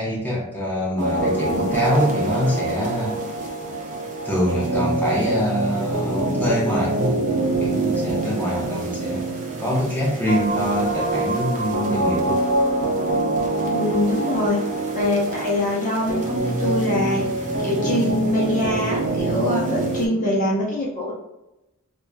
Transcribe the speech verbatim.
Hay các uh, mà để chạy quảng cáo thì nó sẽ thường là còn phải uh, thuê ngoài, mình sẽ thuê ngoài hoặc là mình sẽ có cái chat riêng cho tài khoản doanh nghiệp. Ừ, đúng rồi. Tại tại uh, do công ty tôi là kiểu chuyên media, kiểu uh, chuyên về làm mấy cái dịch vụ